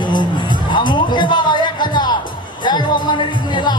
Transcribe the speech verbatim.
हमू के बाबा एक हजार एगो मंदिर मिला